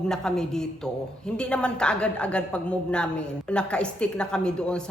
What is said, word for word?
na kami dito. Hindi naman kaagad-agad pag-move namin. Naka-stick na kami doon sa